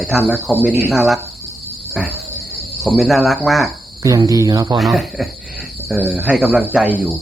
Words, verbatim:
ท่านนะคอมเมนต์น่ารักอ่ะคอมเมนต์น่ารักมากก็ยังดีอยู่นะพ่อเนาะเออให้กำลังใจอยู่